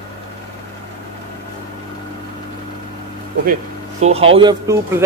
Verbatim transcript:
Okay, so how you have to present